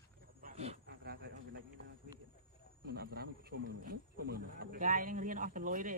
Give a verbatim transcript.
Nạp ra chui chui mình chui mình cái này riêng ở từ lối đây